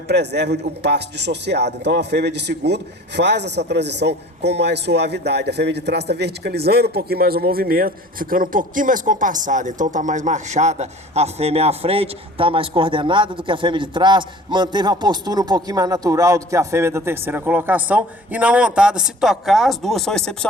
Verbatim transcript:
preserve o pasto dissociado. Então a fêmea de segundo faz essa transição com mais suavidade. A fêmea de trás está verticalizando um pouquinho mais o movimento, ficando um pouquinho mais compassada. Então está mais marchada a fêmea à frente, está mais coordenada do que a fêmea de trás, manteve a postura um pouquinho mais natural do que a fêmea da terceira colocação. E na montada, se tocar, as duas são excepcionais.